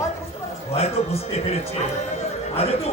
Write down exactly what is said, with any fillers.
হয়তো বুঝতে পেরেছে আজ তো